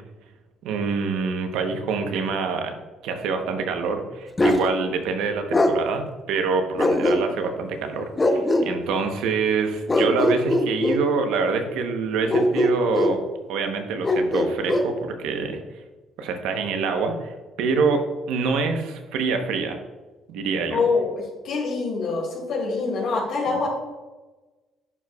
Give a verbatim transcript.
Un país con un clima que hace bastante calor, igual depende de la temporada, pero por lo general hace bastante calor. Entonces, yo las veces que he ido, la verdad es que lo he sentido, obviamente lo siento fresco porque, o sea, estás en el agua, pero no es fría, fría, diría yo. Oh, qué lindo, súper lindo, ¿no? Acá el agua